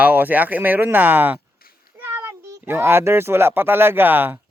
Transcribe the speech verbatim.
Oo, si Aki mayroon na. Yung others wala pa talaga.